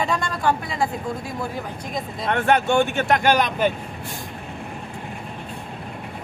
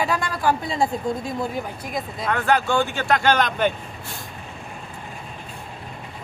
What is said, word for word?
এটার নামে কমপ্লেন আছে গরু দিয়ে মরিয়ে ভাই ঠিক আছে আর যা গরু দিকে তাকায় লাভ নাই